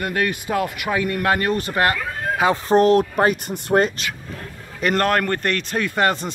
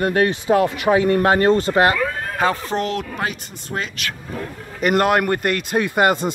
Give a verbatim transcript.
The new staff training manuals about how fraud, bait and switch, in line with the two thousand